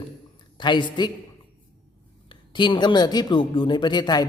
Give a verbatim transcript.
ไทยสติ๊กถิ่นกำเนิดที่ปลูกอยู่ในประเทศไทย